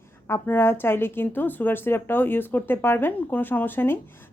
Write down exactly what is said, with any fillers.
আপনারা চাইলে কিন্তু সুগার সিরাপটাও ইউজ করতে পারবেন, কোনো সমস্যা নেই।